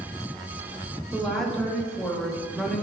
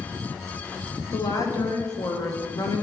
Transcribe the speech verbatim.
The lad darted forward, running